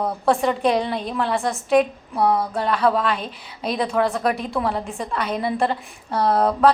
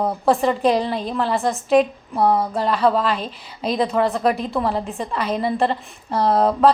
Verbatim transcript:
पसरट केलेलं नाही आहे, मला असा स्ट्रेट गळा हवा आहे. इथं थोडासा कटही तुम्हाला दिसत आहे. नंतर बाकी